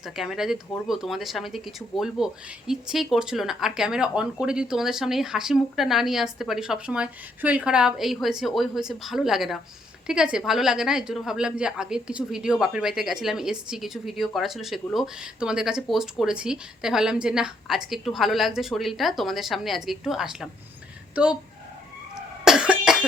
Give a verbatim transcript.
তা ক্যামেরা যে ধরবো তোমাদের সামনে যে কিছু বলবো ইচ্ছেই করছিল না। আর ক্যামেরা অন করে যদি তোমাদের সামনে এই হাসি মুখটা না নিয়ে আসতে পারি, সবসময় শরীর খারাপ, এই হয়েছে ওই হয়েছে, ভালো লাগে না, ঠিক আছে, ভালো লাগে না। এর জন্য ভাবলাম যে আগের কিছু ভিডিও বাপের বাড়িতে গেছিলাম, এসছি, কিছু ভিডিও করা ছিল, সেগুলো তোমাদের কাছে পোস্ট করেছি। তাই ভাবলাম যে না, আজকে একটু ভালো লাগছে শরীরটা, তোমাদের সামনে আজকে একটু আসলাম। তো